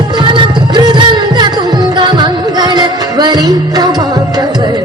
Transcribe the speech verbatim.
மங்கள